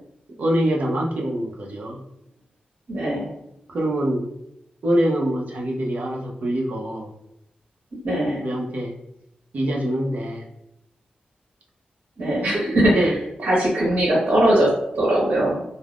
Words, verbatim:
은행에다 맡기는 거죠. 네. 그러면 은행은 뭐 자기들이 알아서 굴리고 네. 우리한테 이자 주는데 네. 다시 금리가 떨어졌더라고요.